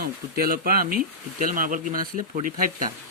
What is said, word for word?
টোটেলৰ পৰা আমি total marble কিমান আছিলে ফৰ্টি ফাইভটা